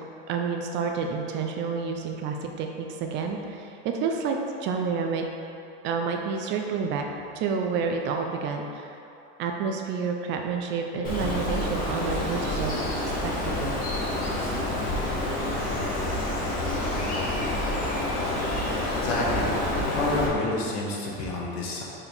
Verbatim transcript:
I mean, started intentionally using classic techniques again, it feels like the genre might, uh, might be circling back to where it all began. Atmosphere, craftsmanship, and imagination are intersect spectacular. Exactly. Horror really seems to be on this